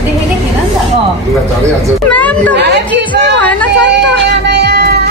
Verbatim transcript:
देखेकै थिएन नि त। अँ तिमीलाई चले हाल्छ। म्याम त के छ हैन छ नि त।